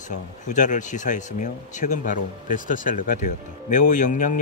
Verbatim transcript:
후자를 시사했으며 최근 바로 베스트셀러가 되었다. 매우 영향력